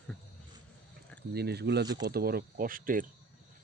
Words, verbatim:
জিনিসগুলো যে কত বড় কষ্টের